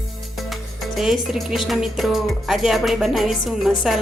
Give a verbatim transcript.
જય શ્રી કૃષ્ણ મિત્રો, આજે આપણે બનાવીશું મસાલા